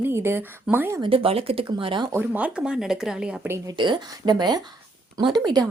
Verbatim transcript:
இது மாயா வந்து வழக்கத்துக்கு மாறா ஒரு மார்க்கமாக நடக்கிறாளே அப்படின்னுட்டு நம்ம மதுமிதா